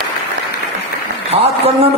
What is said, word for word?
हात करणार